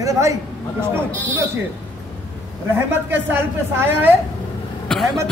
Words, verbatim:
मेरे भाई रहमत के साल पे साया है, रहमत